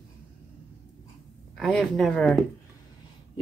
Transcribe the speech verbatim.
I have never